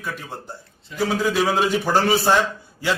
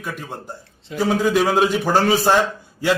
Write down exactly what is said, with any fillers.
कटिबद्ध आहे. मुख्यमंत्री देवेंद्रजी फडणवीस साहेब या